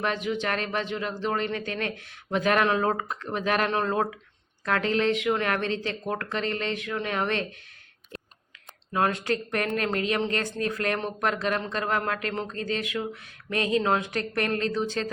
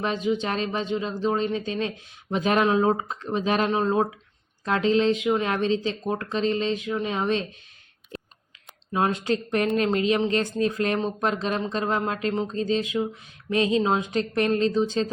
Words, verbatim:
બાજુ ચારે બાજુ રગદોળીને તેને વધારાનો લોટ વધારાનો લોટ કાઢી લઈશું અને આવી રીતે કોટ કરી લઈશું। અને હવે નોનસ્ટિક પેનને મીડિયમ ગેસની ફ્લેમ ઉપર ગરમ કરવા માટે મૂકી દઈશું। મેં અહીં નોનસ્ટિક પેન લીધું છે।